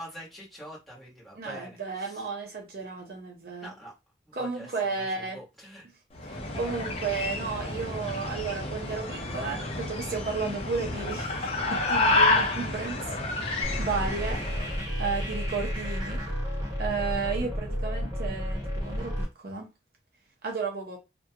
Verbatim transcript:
cosa è cicciotta, quindi va no, bene. Vabbè, non è esagerata, non è vero. No, no. Comunque, comunque, no, io, allora, quando ero piccola, detto che stiamo parlando pure di, di, di varie, eh, di ricordi miei, eh, io praticamente, tipo, quando ero piccola, adoravo Goku.